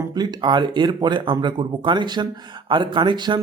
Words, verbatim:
Complete. আর এরপরে আমরা করব কানেকশান। আর কানেকশান